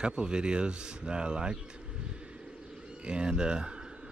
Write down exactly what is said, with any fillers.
couple videos that I liked, and uh,